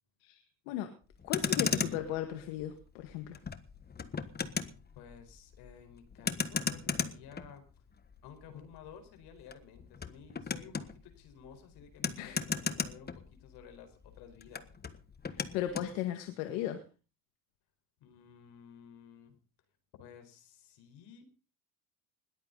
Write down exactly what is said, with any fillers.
Bueno, ¿cuál sería tu superpoder preferido, por ejemplo? Pues eh, en mi caso sería, aunque abrumador, sería leer mentes. A mí soy un poquito chismoso, así de que me gusta saber un poquito sobre las otras vidas. Pero puedes tener super oído. Mm, pues sí,